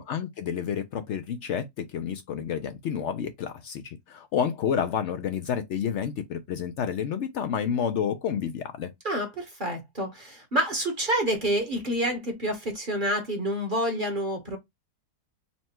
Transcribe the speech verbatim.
anche delle vere e proprie ricette che uniscono ingredienti nuovi e classici, o ancora vanno a organizzare degli eventi per presentare le novità, ma in modo conviviale. Ah, perfetto. Ma succede che i clienti più affezionati non vogliano